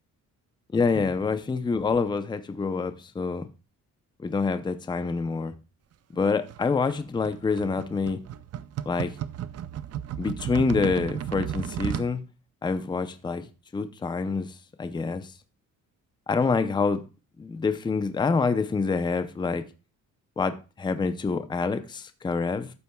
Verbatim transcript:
Yeah, yeah. Well, I think we, all of us had to grow up, so we don't have that time anymore. But I watched like Grey's Anatomy, like between the fourteenth season. I've watched like two times, I guess. I don't like how the things. I don't like the things they have, like what happened to Alex Karev.